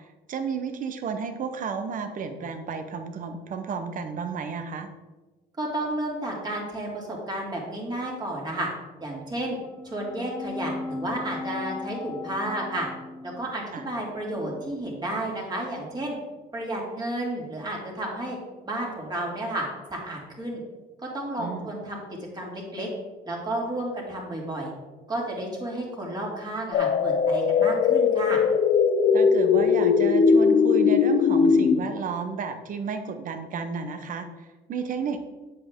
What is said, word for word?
จะมีวิธีชวนให้พวกเขามาเปลี่ยนแปลงไปพร้อมๆพร้อมๆกันบ้างไหมอะคะก็ต้องเริ่มจากการแชร์ประสบการณ์แบบง่ายๆก่อนนะคะอย่างเช่นชวนแยกขยะหรือว่าอาจจะใช้ถุงผ้าค่ะแล้วก็อธิบายประโยชน์ที่เห็นได้นะคะอย่างเช่นประหยัดเงินหรืออาจจะทำให้บ้านของเราเนี่ยค่ะสะอาดขึ้นก็ต้องลองชวนอืมทำกิจกรรมเล็กๆแล้วก็ร่วมกันทำบ่อยๆก็จะได้ช่วยให้คนรอบข้างอะค่ะเปิดใจกันมากขึ้นค่ะ ถ้าเกิดว่าอยากจะชวนคุยในเรื่องของสิ่งแวดล้อมแบบที่ไม่กดดันกันน่ะนะคะมีเทคนิค